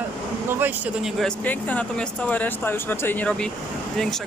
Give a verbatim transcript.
no wejście do niego jest piękne, natomiast cała reszta już raczej nie robi większego